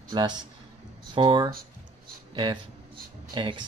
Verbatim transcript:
plus four f x